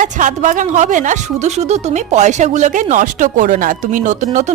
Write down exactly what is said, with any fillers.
ছাদ বাগান হবে না, শুধু শুধু তুমি পয়সাগুলোকে নষ্ট করো না। তুমি নতুন নতুন